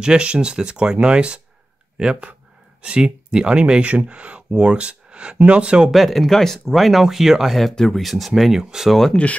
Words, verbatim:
suggestions. That's quite nice. Yep. See, the animation works not so bad. And guys, right now here I have the recents menu. So let me just